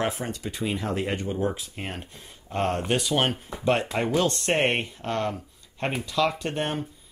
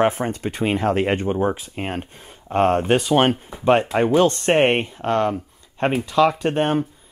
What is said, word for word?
preference between how the Edgewood works and uh, this one. But I will say, um, having talked to them,